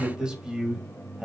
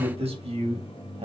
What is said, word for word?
This view